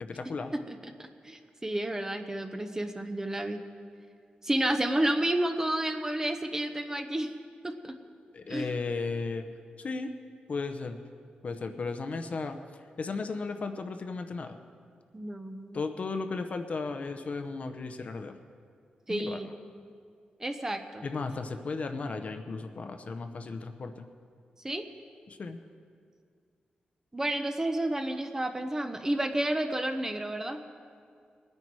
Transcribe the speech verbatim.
Espectacular. Sí, es verdad, quedó preciosa, yo la vi. Si no hacemos lo mismo con el mueble ese que yo tengo aquí. Eh, sí, puede ser, puede ser, pero esa mesa, esa mesa no le falta prácticamente nada. No. Todo, todo lo que le falta, eso es un abrir y cerrar de ojos. Y Sí, llevarlo. exacto. Es más, hasta se puede armar allá incluso para hacer más fácil el transporte. ¿Sí? Sí, Bueno, entonces eso también yo estaba pensando. Y va a quedar de color negro, ¿verdad?